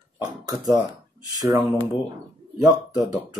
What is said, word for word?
akkata shirang nongbo yakta doctor